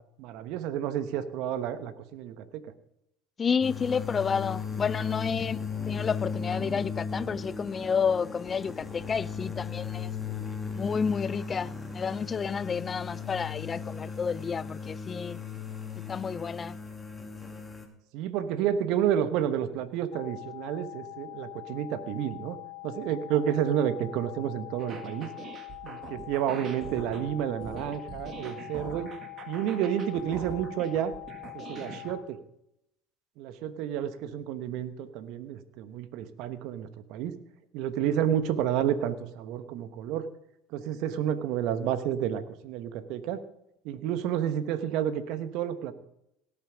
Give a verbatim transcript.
maravillosas. Yo no sé si has probado la, la cocina yucateca. Sí, sí le he probado. Bueno, no he tenido la oportunidad de ir a Yucatán, pero sí he comido comida yucateca y sí, también es muy, muy rica. Me dan muchas ganas de ir nada más para ir a comer todo el día, porque sí, sí está muy buena. Sí, porque fíjate que uno de los, bueno, de los platillos tradicionales es eh, la cochinita pibil, ¿no? Entonces, eh, creo que esa es una de que conocemos en todo el país, que lleva obviamente la lima, la naranja, el cerdo, y un ingrediente que utilizan mucho allá es el achiote. El achiote ya ves que es un condimento también este, muy prehispánico de nuestro país, y lo utilizan mucho para darle tanto sabor como color. Entonces es una como de las bases de la cocina yucateca. Incluso no sé si te has fijado que casi todos los platillos